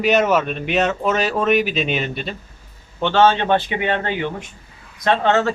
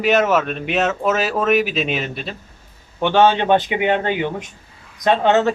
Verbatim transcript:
bir yer var dedim. Bir yer orayı orayı bir deneyelim dedim. O daha önce başka bir yerde yiyormuş. Sen arada